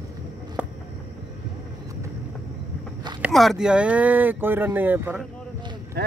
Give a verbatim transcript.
मार दिया है, कोई रन नहीं है पर